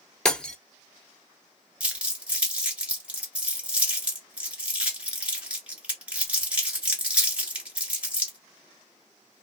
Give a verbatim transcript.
(no speech)